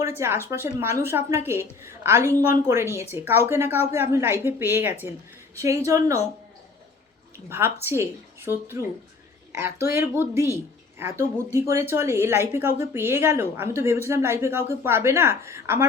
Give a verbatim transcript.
বলেছে আশপাশের মানুষ আপনাকে আলিঙ্গন করে নিয়েছে, কাউকে না কাউকে আপনি লাইফে পেয়ে গেছেন, সেই জন্য ভাবছে শত্রু এত এর বুদ্ধি, এত বুদ্ধি করে চলে, লাইফে কাউকে পেয়ে গেল, আমি তো ভেবেছিলাম লাইফে কাউকে পাবে না, আমার